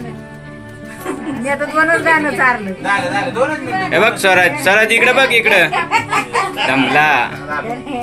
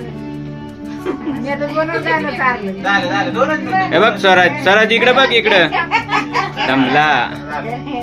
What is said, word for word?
हे बघ स्वराज, स्वराज इकडे बघ, इकडं जमला.